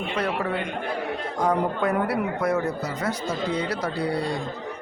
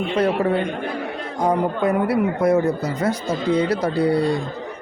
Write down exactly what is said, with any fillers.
ముప్పై ఒకటి ముప్పై ఎనిమిది ముప్పై ఒకటి చెప్తాను ఫ్రెండ్స్. Thirty eight thirty